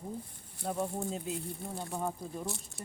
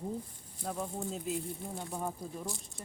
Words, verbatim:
На вагу не вигідно, набагато дорожче.